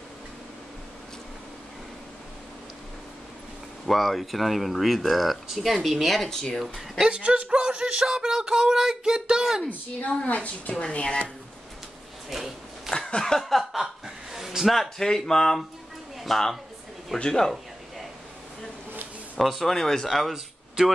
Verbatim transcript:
Wow, you cannot even read that. She's gonna be mad at you. It's just grocery shopping. I'll call when I get done. Yeah, she don't want you doing that on tape. It's not tape, Mom. Mom, where'd you go? Oh, so anyways, I was